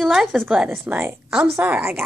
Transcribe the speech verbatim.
life is Gladys Knight. I'm sorry, I got